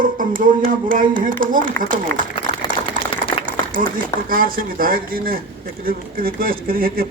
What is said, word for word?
कमजोरियां बुराई हैं तो वो भी खत्म हो जाए। और जिस प्रकार से विधायक जी ने एक रिक्वेस्ट करी है कि